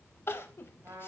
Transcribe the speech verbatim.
(no speech)